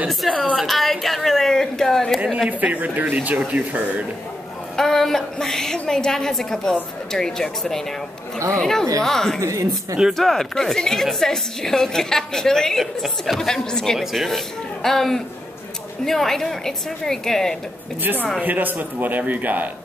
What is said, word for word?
So I can't really go any further. Any favorite dirty joke you've heard? Um, my, my dad has a couple of dirty jokes that I know. They're oh, kind of long. Your dad, great. It's an incest joke, actually. So I'm just well, kidding. Let's hear it. Um, no, I don't. It's not very good. It's just long. Hit us with whatever you got.